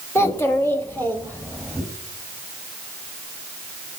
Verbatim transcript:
Battery fail.